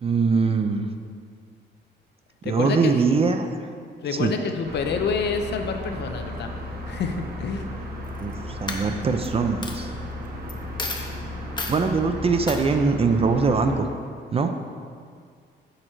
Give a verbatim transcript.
Mm, yo Recuerda que, diría, recuerda que sí, superhéroe es salvar personas, Tam. uf, salvar personas. Bueno, yo lo utilizaría en, en robos de banco, ¿no?